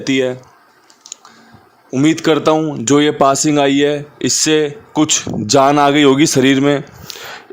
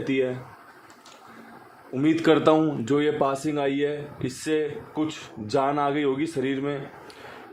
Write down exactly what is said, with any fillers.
है। उम्मीद करता हूँ जो ये पासिंग आई है इससे कुछ जान आ गई होगी शरीर में।